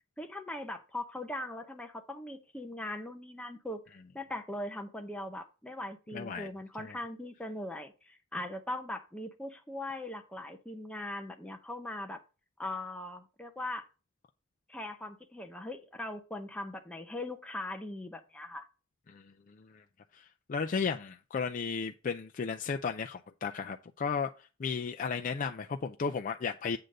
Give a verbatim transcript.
เฮ้ยทำไมแบบพอเขาดังแล้วทำไมเขาต้องมีทีมงานนู่นนี่นั่นคืออืไม่แปลมกเลยทำคนเดียวแบบไม่ไหวจริงไม่ไหวคือมันค่อใช่นข้างที่จะเหนื่อยอาจจะต้องแบบมีผู้ช่วยหลากหลายทีมงานแบบเนี้ยเข้ามาแบบเอ่อเรียกว่าแชร์ความคิดเห็นว่าเฮ้ยเราควรทำแบบไหนให้ลูกค้าดีแบบเนี้ยค่ะอืมครับแล้วถ้าอย่างกรณีเป็นฟรีแลนเซอร์ตอนเนี้ยของคุณตั๊กอะครับก็มีอะไรแนะนำไหมเพราะผมตัวผมอะอยากพยายาม